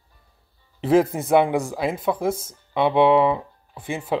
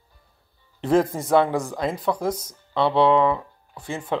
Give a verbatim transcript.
Ich will jetzt nicht sagen, dass es einfach ist, aber auf jeden Fall